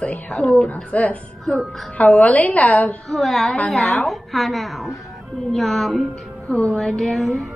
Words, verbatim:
how to pronounce this. Hawali love. Hanau. Hanau. Yum. Holiday.